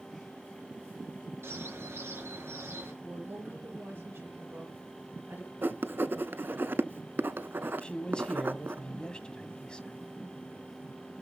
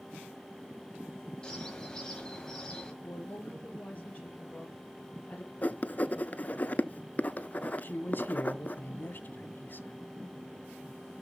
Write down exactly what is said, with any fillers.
She was here with me yesterday, he said.